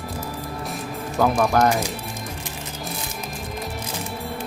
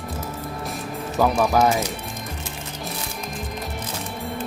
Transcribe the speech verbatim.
กล้องต่อไป